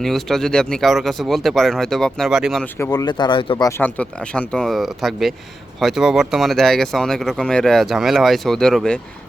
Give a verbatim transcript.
নিউজটা যদি আপনি কারোর কাছে বলতে পারেন, হয়তো বা আপনার বাড়ির মানুষকে বললে তারা হয়তো বা শান্ত শান্ত থাকবে। হয়তো বা বর্তমানে দেখা গেছে অনেক রকমের ঝামেলা হয় সৌদি আরবে,